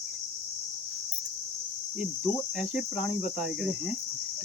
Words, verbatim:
ये दो ऐसे प्राणी बताए गए हैं